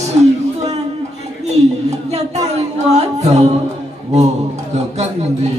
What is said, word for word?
士官，你要带我走，我就跟你。